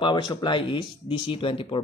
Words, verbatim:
power supply is D C twenty-four